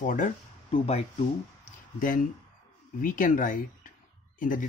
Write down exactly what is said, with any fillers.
order two by two, then we can write in the